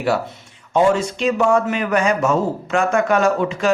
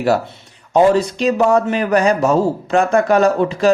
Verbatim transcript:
और इसके बाद में वह बहू प्रातःकाल उठकर